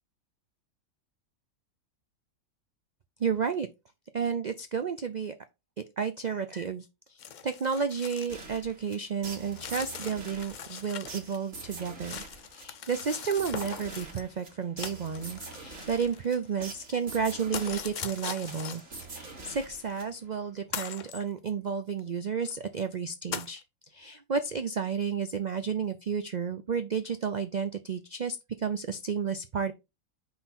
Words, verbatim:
You're right. And it's going to be i- iterative. Technology, education, and trust building will evolve together. The system will never be perfect from day one, but improvements can gradually make it reliable. Success will depend on involving users at every stage. What's exciting is imagining a future where digital identity just becomes a seamless part.